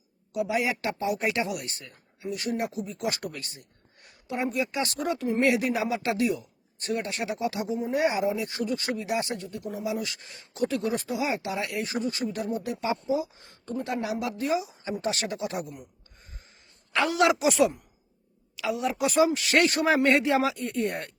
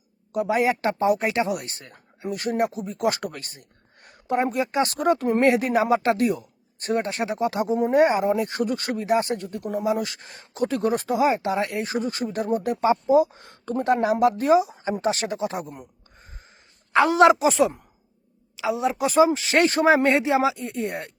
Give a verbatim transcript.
ভাই একটা পাও কাইটা ফেলাইছে, আমি শুনে খুবই কষ্ট পাইছি। পর আমি এক কাজ করো, তুমি মেহেদি নাম্বারটা দিও, ছেলেটার সাথে কথা কমনে, আর অনেক সুযোগ সুবিধা আছে, যদি কোনো মানুষ ক্ষতিগ্রস্ত হয় তারা এই সুযোগ সুবিধার মধ্যে প্রাপ্য, তুমি তার নাম্বার দিও, আমি তার সাথে কথা কমো। আল্লাহর কসম, আল্লাহর কসম, সেই সময় মেহেদি আমার